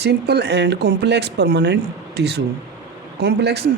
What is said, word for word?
Simple and complex permanent tissue. Complex